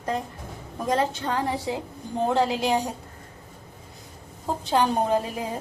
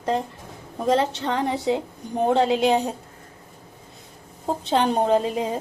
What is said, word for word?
मग याला छान असे मोड आलेले आहेत, खूप छान मोड आलेले आहेत.